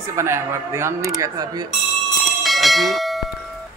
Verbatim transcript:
से बनाया हुआ, ध्यान नहीं किया था अभी अभी